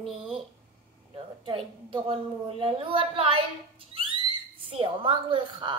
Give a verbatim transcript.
นี้เดี๋ยวจะโดนมือแล้วเลือดไหลเสียวมากเลยค่ะ